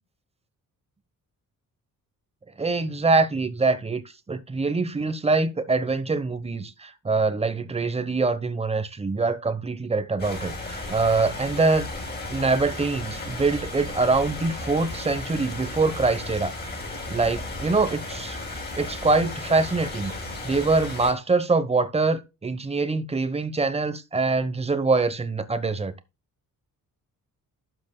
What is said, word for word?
Exactly, exactly. It, it really feels like adventure movies, uh, like the Treasury or the Monastery. You are completely correct about it. Uh, and the Nabateans built it around the fourth century before Christ era. Like, you know, it's it's quite fascinating. They were masters of water engineering, craving channels, and reservoirs in a desert.